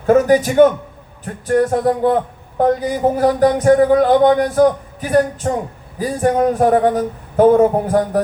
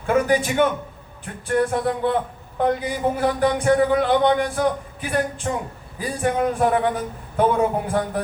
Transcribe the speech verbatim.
그런데 지금 주체사상과 빨갱이 공산당 세력을 암호하면서 기생충 인생을 살아가는 더불어공산당